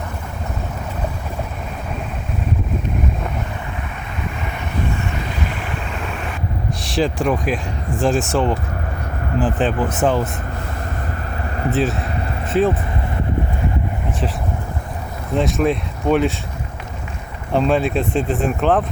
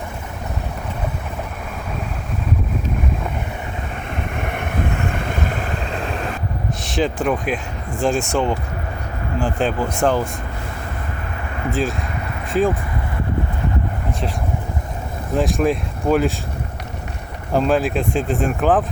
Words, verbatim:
Ще трохи зарисовок на типу South Deerfield. Знайшли Polish American Citizen Club.